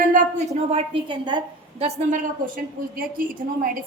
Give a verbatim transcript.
आपको इथेनोबायोटिक के अंदर दस नंबर का क्वेश्चन पूछ दिया कि इथेनोमेडिस